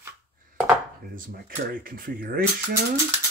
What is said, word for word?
Here's my carry configuration.